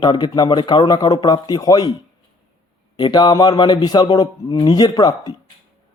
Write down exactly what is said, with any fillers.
Target নাম্বারে কারো না কারো প্রাপ্তি হয়ই। এটা আমার মানে বিশাল বড় নিজের প্রাপ্তি।